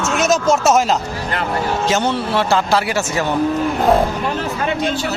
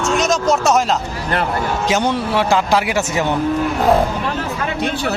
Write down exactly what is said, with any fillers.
পড়তা হয় না, কেমন টার্গেট আছে কেমন?